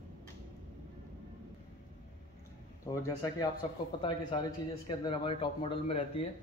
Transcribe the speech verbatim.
तो जैसा कि आप सबको पता है कि सारी चीज़ें इसके अंदर हमारे टॉप मॉडल में रहती है।